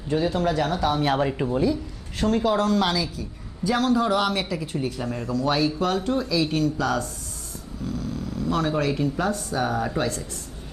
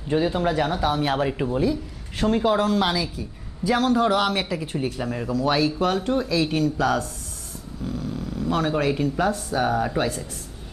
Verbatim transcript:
যদিও তোমরা জানো তাও আমি আবার একটু বলি সমীকরণ মানে কি। যেমন ধরো আমি একটা কিছু লিখলাম এরকম Y equal to eighteen plus মনে করো এইটিন প্লাস টোয়াইস এক্স